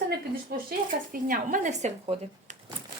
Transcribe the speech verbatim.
Це не підійшло, ще якась фігня. У мене все виходить.